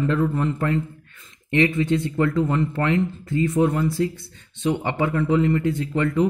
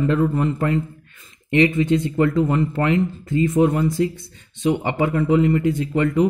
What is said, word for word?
under root one point eight, which is equal to one point three four one six. So upper control limit is equal to